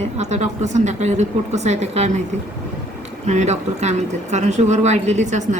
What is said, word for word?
आता डॉक्टर संध्याकाळी रिपोर्ट कसा येते काय माहिती आणि डॉक्टर काय म्हणतात, कारण शुगर वाढलेलीच असणार.